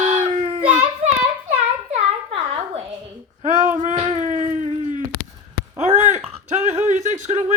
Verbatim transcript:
Fly, fly, fly, fly, fly away. Help me. All right, tell me who you think's going to win.